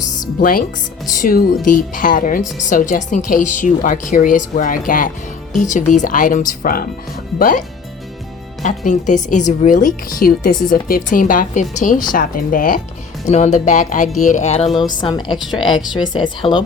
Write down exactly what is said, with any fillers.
blanks to the patterns. So just in case you are curious where I got each of these items from. But I think this is really cute. This is a fifteen by fifteen shopping bag. And on the back, I did add a little some extra extra. It says hello